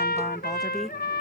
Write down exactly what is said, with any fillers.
bar in Balderby.